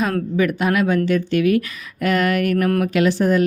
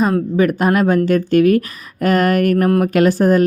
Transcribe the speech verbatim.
ಬಿಡ್ತಾನೆ ಬಂದಿರ್ತೀವಿ. ಈಗ ನಮ್ಮ ಕೆಲಸದಲ್ಲಿ